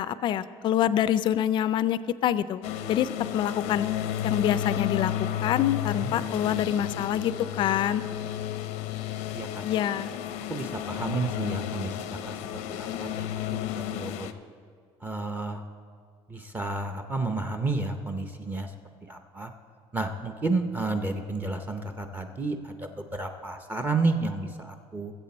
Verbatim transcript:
apa ya, keluar dari zona nyamannya kita gitu. Jadi tetap melakukan yang biasanya dilakukan tanpa keluar dari masalah gitu kan. Iya, Kak. Iya. Aku bisa pahamin sih ya kondisi Kakak seperti apa dan aku juga turut, eee, bisa apa, memahami ya kondisinya seperti apa. Nah mungkin, eee, dari penjelasan Kakak tadi ada beberapa saran nih yang bisa aku